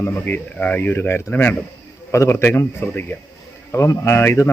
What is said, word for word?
നമുക്ക് ഈ ഒരു കാര്യത്തിന് വേണ്ടത്. അപ്പോൾ അത് പ്രത്യേകം ശ്രദ്ധിക്കുക. അപ്പം ഇത്